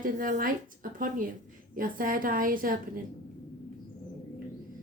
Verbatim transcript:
their light upon you, your third eye is opening.